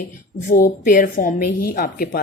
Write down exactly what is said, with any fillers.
वो pair form में ही आपके पास